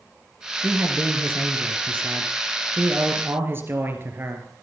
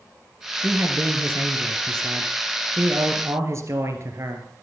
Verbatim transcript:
He had been his angel, he said. He owed all his joy to her.